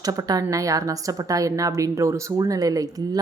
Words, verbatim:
கஷ்டப்பட்டா என்ன, யார் நஷ்டப்பட்டா என்ன அப்படின்ற ஒரு சூழ்நிலையில் இல்லை